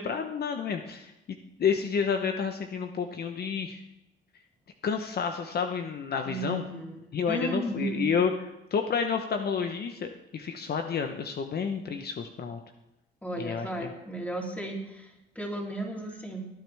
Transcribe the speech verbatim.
pra nada mesmo. E esses dias eu tava sentindo um pouquinho de, de cansaço, sabe, na visão. E eu ainda não fui. E eu tô pra ir no oftalmologista e fico só adiando. Eu sou bem preguiçoso, pronto. Olha, vai, melhor ser pelo menos assim,